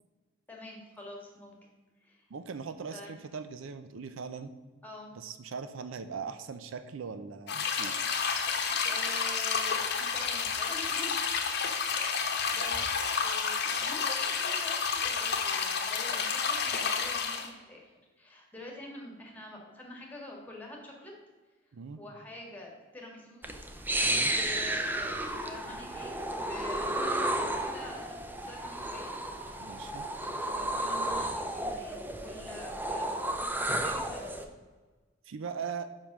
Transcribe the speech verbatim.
تمام خلاص ممكن. ممكن نحط الايس كريم في طيب. تلج زي ما بتقولي فعلا. اه. بس مش عارف هل هيبقى احسن شكل ولا مفيش. آه، بس ممكن نخلي وقت الأول يعني اللي هو نحط الفانيليا في الآخر. دلوقتي احنا احنا خدنا حاجة كلها شوكليت مم. وحاجة تيراميسو مم. و... وهاني كيك وحاجة كده سايفون سكوير. ماشي. وكمان بسكوت كمان ولا ولا ولا ايه بالظبط؟ في بقى